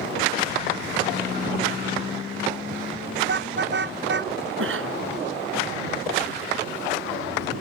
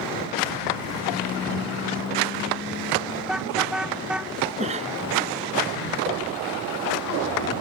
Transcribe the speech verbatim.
(no speech)